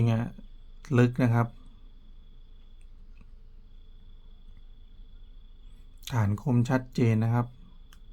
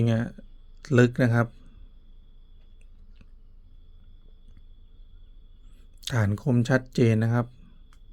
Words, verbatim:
เนี่ยลึกนะครับฐานคมชัดเจนนะครับ